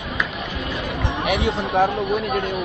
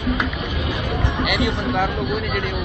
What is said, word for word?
ਇਹ ਵੀ ਫਨਕਾਰ ਲੋਗੋ ਨੇ ਜਿਹੜੇ